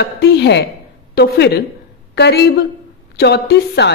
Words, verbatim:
शक्ति है तो फिर करीब चौंतीस साल